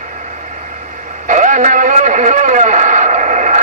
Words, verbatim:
Ладно,